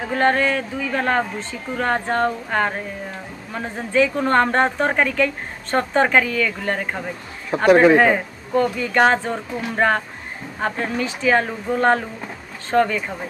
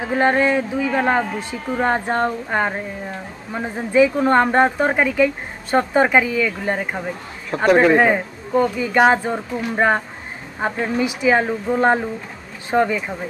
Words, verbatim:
এগুলারে দুই বেলা ভুসি কুড়া যাও আর মানুষজন যে কোনো আমরা তরকারি খাই সব তরকারি এগুলারে খাবাই হ্যাঁ কপি গাজর কুমড়া আপনার মিষ্টি আলু গোল আলু সবই খাবাই